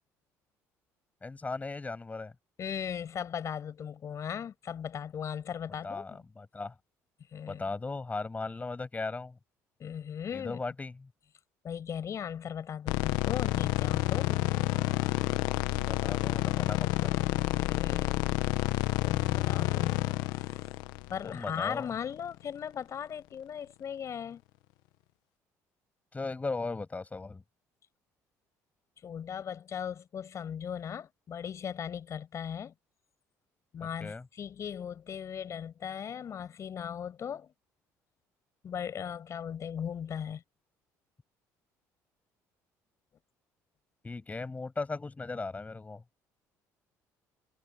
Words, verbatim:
इंसान है या जानवर है? हम्म सब बता दूं तुमको? हाँ सब बता दूं, आंसर बता बता। दूं? बता। हम्म। बता दो, हार मान लो, मैं तो कह रहा हूँ। दे दो हम्म। पार्टी। वही कह रही, आंसर बता दूं तुमको, जीत जाओ तो। बता दो, मतलब मना मत करो। बताओ तुम। पर तुम हार बताओ। मान लो फिर मैं बता देती हूँ ना, इसमें क्या है। चलो एक बार और बताओ सवाल। छोटा बच्चा उसको समझो ना, बड़ी शैतानी करता है। ओके। मासी के होते हुए डरता है, मासी ना हो तो बड़, अ, क्या बोलते हैं, घूमता है। ठीक है, मोटा सा कुछ नजर आ रहा है मेरे को।